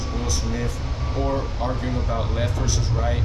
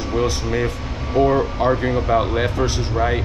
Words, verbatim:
Will Smith, or arguing about left versus right.